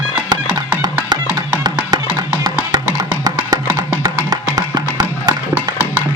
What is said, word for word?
(no speech)